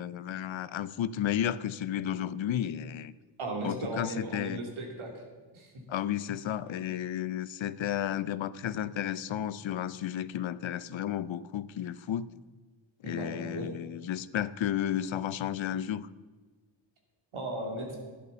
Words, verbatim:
vers un, un foot meilleur que celui d'aujourd'hui. Et Ah, en en tout cas, espérant vivre le c'était, spectacle. ah oui, c'est ça. Et c'était un débat très intéressant sur un sujet qui m'intéresse vraiment beaucoup, qui est le foot. Bah, ouais. Et j'espère que ça va changer un jour. Ah, mais